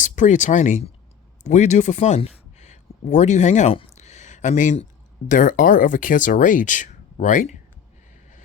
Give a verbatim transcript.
It's pretty tiny. What do you do for fun? Where do you hang out? I mean, there are other kids our age, right?